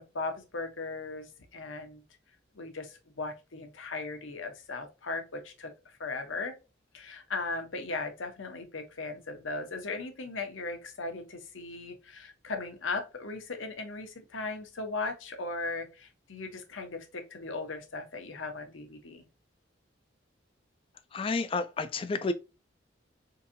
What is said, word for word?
Bob's Burgers, and we just watched the entirety of South Park, which took forever. Um, but yeah, definitely big fans of those. Is there anything that you're excited to see coming up recent in, in recent times to watch, or do you just kind of stick to the older stuff that you have on D V D? I uh, I typically